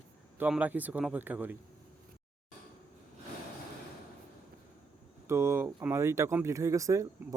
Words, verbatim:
তো আমরা কিছুক্ষণ অপেক্ষা করি। তো আমাদের এটা কমপ্লিট হয়ে গেছে।